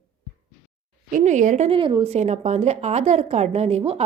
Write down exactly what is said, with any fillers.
ಇನ್ನು ಎರಡನೇ ರೂಲ್ಸ್ ಏನಪ್ಪ ಅಂದರೆ ಆಧಾರ್ ಕಾರ್ಡ್ನ ನೀವು